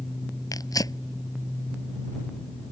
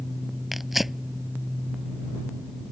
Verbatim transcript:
(no speech)